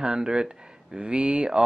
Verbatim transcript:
hundred V